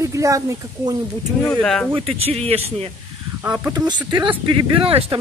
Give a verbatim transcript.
Наглядный какой-нибудь, ну, у, да. у этой черешни. А, потому что ты раз перебираешь там.